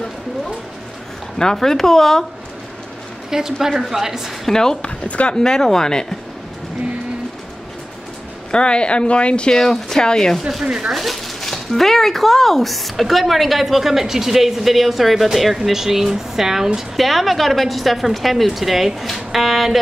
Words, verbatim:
The pool? Not for the pool. Catch butterflies. Nope, it's got metal on it. Mm. All right, I'm going to tell you. Is that from your garden? Very close. Good morning, guys. Welcome to today's video. Sorry about the air conditioning sound. Sam, I got a bunch of stuff from Temu today, and